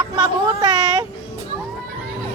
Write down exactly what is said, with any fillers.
Mabuti.